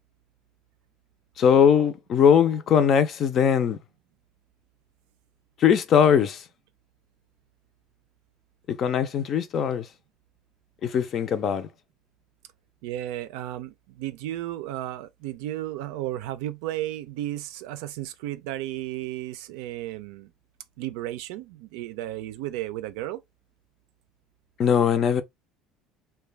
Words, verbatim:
So Rogue connects then three stars. It connects in three stars if you think about it. Yeah. Um, did you uh, did you uh, or have you played this Assassin's Creed that is um, Liberation? The- That is with a with a girl. No, I never.